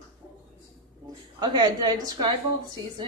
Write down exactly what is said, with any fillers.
Okay, did I describe all the seasons?